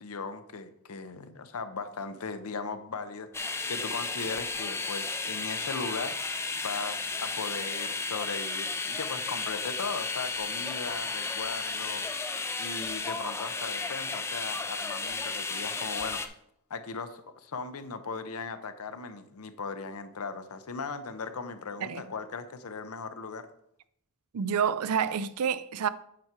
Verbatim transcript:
que, que, o sea, bastante, digamos, válida, que tú consideres que, pues, en ese lugar vas a poder sobrevivir y que, pues, complete todo, o sea, comida, resguardo y de pronto hasta defensa, o sea, armamento, que tú digas como, bueno, aquí los zombies no podrían atacarme ni, ni podrían entrar, o sea, sí me hago entender con mi pregunta, Sí. ¿cuál crees que sería el mejor lugar? Yo, o sea, es que, o sea,